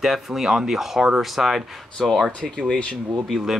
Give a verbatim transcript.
definitely on the harder side, so articulation will be limited.